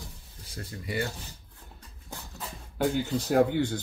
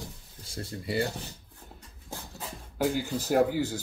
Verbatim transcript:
Just sitting here. As you can see, I've used this